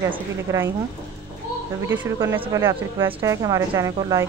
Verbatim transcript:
Recipe लेकर आई हूँ। तो वीडियो शुरू करने से पहले आपसे रिक्वेस्ट है कि हमारे चैनल को लाइक